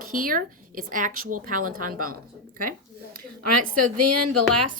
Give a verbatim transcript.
here is actual palatine bone. Okay. All right. So then the last